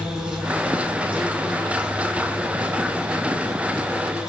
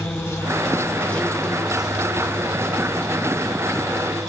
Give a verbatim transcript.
(no speech)